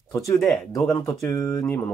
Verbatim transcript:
途中で、動画の途中にも